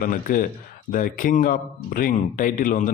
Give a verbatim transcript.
the king of ring title வந்து